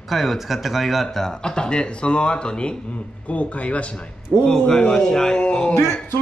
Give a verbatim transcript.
貝を使った貝があった。あった。でその後に、うん、後悔はしない。後悔はしない。で